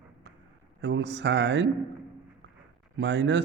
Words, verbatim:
এবং sign minus